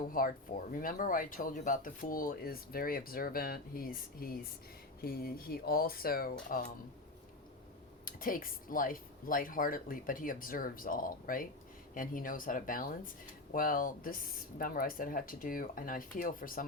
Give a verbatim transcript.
hard for. Remember I told you about the Fool is very observant. He's he's he he also um, takes life lightheartedly, but he observes all, right? And he knows how to balance. Well, this, remember I said I had to do, and I feel for some